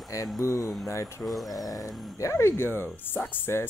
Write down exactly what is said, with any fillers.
and boom, nitro, and there we go, success.